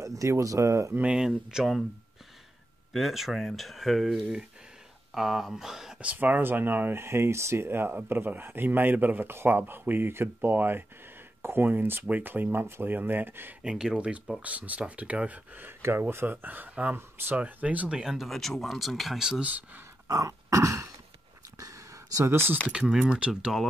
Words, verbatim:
There was a man, John Bertrand, who, um, as far as I know, he set out a bit of a, he made a bit of a club where you could buy coins weekly, monthly, and that, and get all these books and stuff to go, go with it. Um, so these are the individual ones in cases. Um, so this is the commemorative dollar.